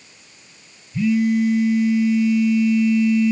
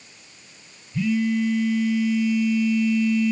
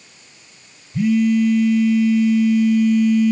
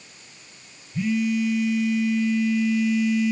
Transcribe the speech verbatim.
(no speech)